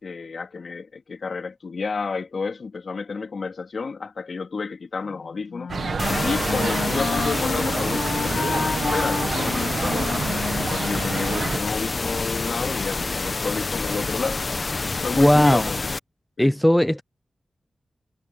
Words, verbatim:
que, a qué, me, qué carrera estudiaba y todo eso, empezó a meterme conversación hasta que yo tuve que quitarme los audífonos. Y cuando estuve a punto de encontrar los audífonos, yo tenía un audífono de un lado y el audífono del otro lado. Wow. Eso, esto